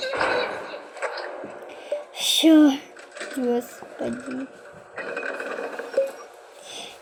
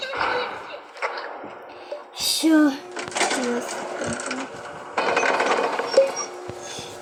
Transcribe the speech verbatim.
Що?